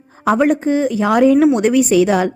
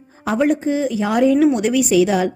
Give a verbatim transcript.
அவளுக்கு யாரேனும் உதவி செய்தால்